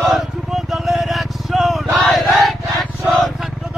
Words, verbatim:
যুব দলের action, direct action.